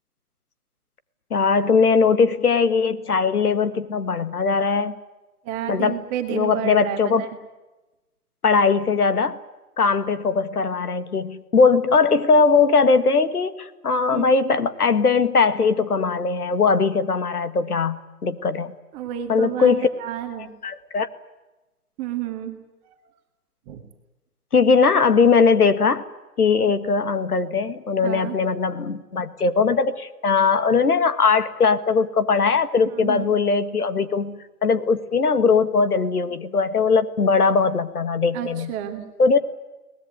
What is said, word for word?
यार तुमने नोटिस किया है कि ये चाइल्ड लेबर कितना बढ़ता जा रहा है। यार दिन मतलब पे दिन लोग अपने बढ़ रहा है, बच्चों को पता है। पढ़ाई से ज्यादा काम पे फोकस करवा रहे हैं कि बोल, और इसका वो क्या देते हैं कि आ, हम्म, भाई एट द एंड पैसे ही तो कमाने हैं, वो अभी से कमा रहा है तो क्या दिक्कत है। वही तो मतलब कोई बात है से यार। बात कर। हम्म हम्म। क्योंकि ना अभी मैंने देखा कि एक अंकल थे, उन्होंने अपने हाँ। मतलब बच्चे को मतलब आ, उन्होंने ना आठ क्लास तक उसको पढ़ाया, फिर उसके बाद हम्म। बोले कि अभी तुम मतलब उसकी ना ग्रोथ बहुत जल्दी हो गई थी, तो ऐसे वो लग, बड़ा बहुत लगता था देखने में। अच्छा। तो